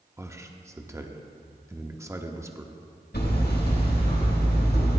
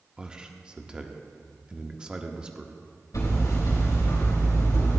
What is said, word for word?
"Hush," said Teddy, in an excited whisper.